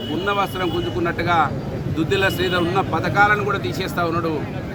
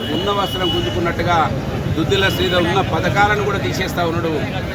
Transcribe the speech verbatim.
ఉన్న వస్త్రం గుంజుకున్నట్టుగా దుద్దిల్ల శ్రీధర్ ఉన్న పథకాలను కూడా తీసేస్తా ఉన్నాడు.